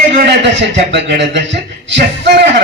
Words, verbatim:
गड दश जप गड दश शस्त्र